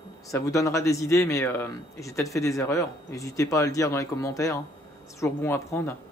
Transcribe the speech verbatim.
Ça vous donnera des idées, mais euh, j'ai peut-être fait des erreurs. N'hésitez pas à le dire dans les commentaires, hein. C'est toujours bon à apprendre.